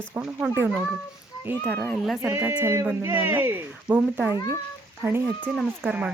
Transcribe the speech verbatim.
ಕಸ್ಕೊಂಡು ಹೊಂಟೀವಿ ನೋಡ್ರಿ. ಈ ಥರ ಎಲ್ಲ ಸರ್ಕಾರ ಚೆಲ್ಲಿ ಬಂದ ಮೇಲೆ ಭೂಮಿ ತಾಯಿಗೆ ಹಣೆ ಹಚ್ಚಿ ನಮಸ್ಕಾರ ಮಾಡಿ